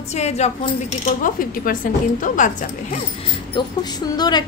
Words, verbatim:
হচ্ছে যখন বিক্রি করব ফিফটি পার্সেন্ট কিন্তু বাদ যাবে। হ্যাঁ, তো খুব সুন্দর